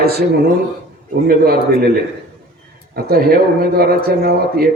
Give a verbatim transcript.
असे म्हणून उमेदवार दिलेले. आता ह्या उमेदवाराच्या नावात एक